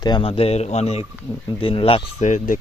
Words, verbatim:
আমাদের অনেক দিন লাগছে।